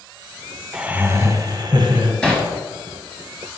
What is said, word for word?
(no speech)